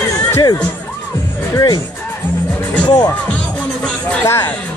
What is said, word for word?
two, three, four, five.